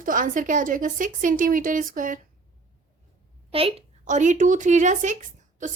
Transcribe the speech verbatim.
तो आंसर क्या आ जाएगा, सिक्स सेंटीमीटर स्क्वायर, राइट। और ये टू थ्री जा सिक्स, तो